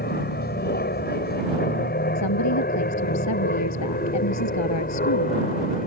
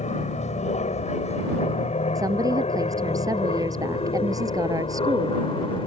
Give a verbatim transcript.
Somebody had placed her several years back at Missus Goddard's schoolroom.